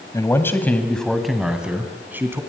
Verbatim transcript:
And when she came before King Arthur, she told